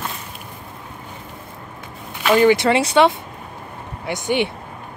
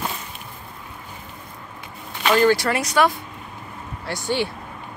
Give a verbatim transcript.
Oh, you're returning stuff? I see.